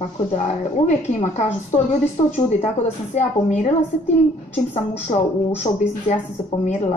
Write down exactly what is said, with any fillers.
Tako da uvijek ima, kažu sto ljudi, sto čudi, tako da sam se ja pomirila sa tim. Čim sam ušla u show biznis, ja sam se pomirila